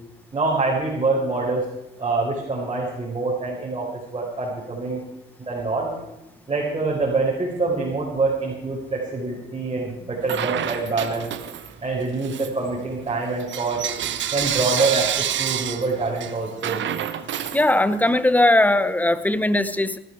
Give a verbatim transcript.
Now, hybrid work models, uh, which combines remote and in-office work, are becoming the norm. Like uh, the benefits of remote work include flexibility and better work-life balance, and reduce the commuting time and cost, and broader access to global talent also. Yeah, and coming to the uh, film industries,